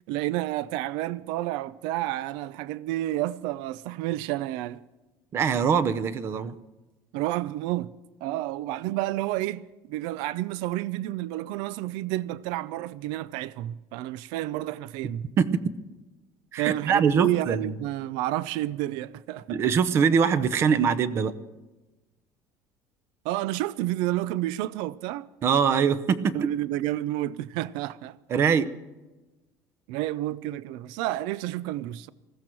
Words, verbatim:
لقينا تعبان طالع وبتاع. انا الحاجات دي يا اسطى ما استحملش انا يعني. لا هي رعب كده كده طبعا. رعب موت. اه وبعدين بقى اللي هو ايه، بيبقى قاعدين مصورين فيديو من البلكونه مثلا وفي دبه بتلعب بره في الجنينه بتاعتهم، فانا مش فاهم برضه احنا فين. فاهم لا الحاجات انا دي شفت يعني، ما ما اعرفش ايه الدنيا. شفت فيديو واحد بيتخانق مع دبه بقى. اه انا شفت الفيديو ده اللي هو كان بيشوطها وبتاع. اه ايوه. الفيديو ده جامد موت. رايق. رايق موت كده كده، بس انا نفسي اشوف كانجروس.